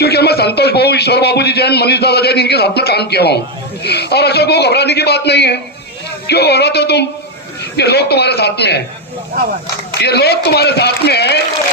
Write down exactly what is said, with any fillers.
क्योंकि मैं संतोष भाऊ, ईश्वर बाबू जी जैन, मनीष दादा जैन, इनके साथ में काम किया हूँ। और अशोक को घबराने की बात नहीं है। क्यों घबराते हो तुम? ये लोग तुम्हारे साथ में है, ये लोग तुम्हारे साथ में है।